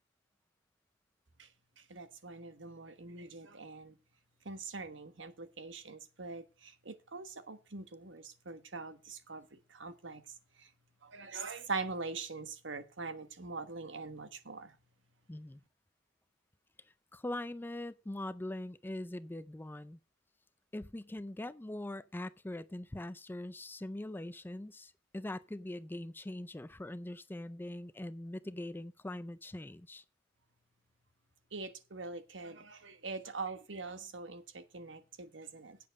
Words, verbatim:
That's one of the more immediate and concerning implications, but it also opened doors for drug discovery, complex simulations for climate modeling, and much more. Mhm. Climate modeling is a big one. If we can get more accurate and faster simulations, that could be a game changer for understanding and mitigating climate change. It really could. It all feels so interconnected, doesn't it?